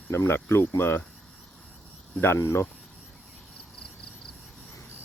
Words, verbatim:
น้ำหนักลูกมาดันเนาะ